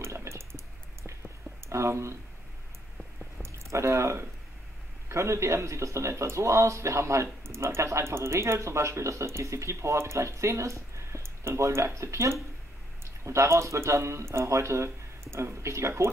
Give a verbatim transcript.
damit. Ähm, bei der Kernel-V M sieht das dann etwa so aus. Wir haben halt eine ganz einfache Regel, zum Beispiel, dass der T C P-Port gleich zehn ist. Dann wollen wir akzeptieren. Und daraus wird dann äh, heute äh, richtiger Code